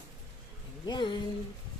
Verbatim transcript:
Ayan.